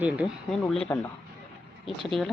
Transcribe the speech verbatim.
ഉണ്ട് അതിൻ്റെ ഉള്ളിൽ കണ്ടോ ഈ ചെടികൾ